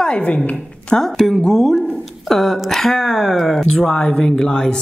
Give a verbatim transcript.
driving ها بنقول uh, her driving license